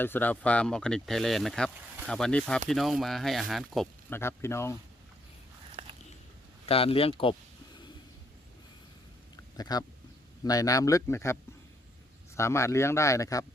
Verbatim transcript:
สุดาฟาร์มออร์แกนิกไทยแลนด์นะครับวันนี้พาพี่น้องมาให้อาหารกบนะครับพี่น้องการเลี้ยงกบนะครับในน้ำลึกนะครับสามารถเลี้ยงได้นะครับ